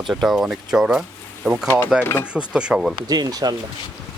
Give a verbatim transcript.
যেটা অনেক চওড়া এবং খাওয়া দাওয়া একদম সুস্থ সবল। জি ইনশাআল্লাহ।